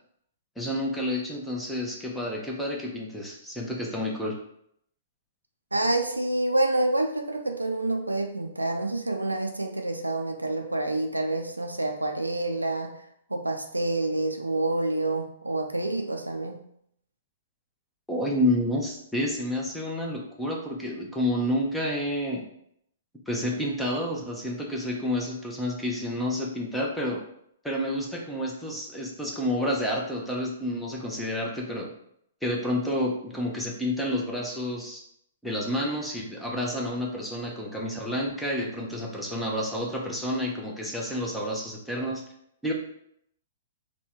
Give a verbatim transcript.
Eso nunca lo he hecho, entonces qué padre, qué padre que pintes. Siento que está muy cool. Ay, sí, bueno, igual yo creo que todo el mundo puede pintar. No sé si alguna vez te ha interesado meterle por ahí, tal vez, no sé, acuarela, o pasteles, u óleo, o acrílicos también. Hoy no sé, se me hace una locura porque como nunca he, pues he pintado, o sea, siento que soy como esas personas que dicen no sé pintar, pero, pero me gusta como estos, estas como obras de arte, o tal vez no se considera arte, pero que de pronto como que se pintan los brazos de las manos y abrazan a una persona con camisa blanca y de pronto esa persona abraza a otra persona y como que se hacen los abrazos eternos. Digo,